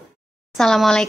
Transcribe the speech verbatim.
Assalamualaikum.